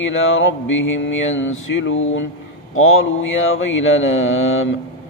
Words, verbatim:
إلى ربهم ينسلون قالوا يا ويلنا